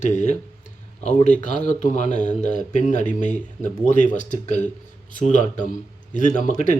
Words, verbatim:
அவருடைய காரகத்துவமான இந்த பெண் அடிமை, இந்த போதை வஸ்துக்கள், சூதாட்டம், இது நம்மக்கிட்ட